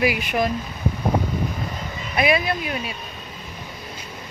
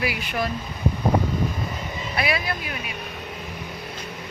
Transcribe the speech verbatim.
Ayan yung unit.